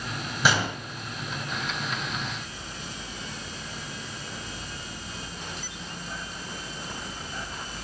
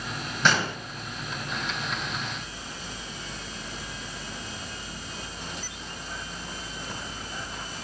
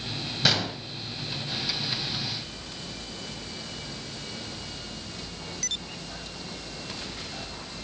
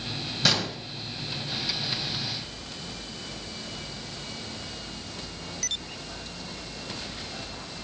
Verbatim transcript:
(no speech)